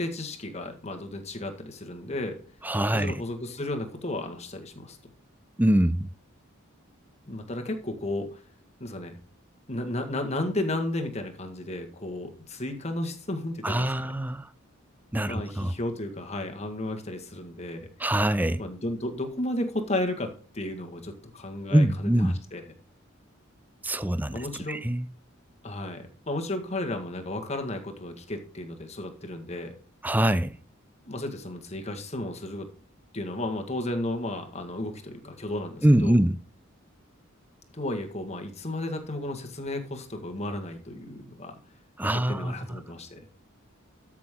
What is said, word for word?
定知識が、まあ、当然違ったりするんで、まあ、その補はい。足するようなことはあのしたりしますと。うん。まあ、ただ結構こう、なんですかね、な、な、ななんでなんでみたいな感じで、こう、追加の質問って言ったらいいんですかね。ああ、なるまあ、批ほど。評というか、はい、反論が来たりするんで、まあ、はい。ど、ど、どこまで答えるかっていうのをちょっと考うんえかねてまうん。して、まあ、そうなんですもちろん、ね。はい。まあ、もちろん彼らもなんか分からないことは聞けっていうので育ってるんで、はい。まあ、そうやってその追加質問をするっていうのは、まあ、まあ当然の、まあ、あの動きというか挙動なんですうんうけど、ん。とはいえこう、まあ、いつまでたってもこの説明コストが埋まらないというのが、まあ、欠点でもあるかと思ってああ。まして。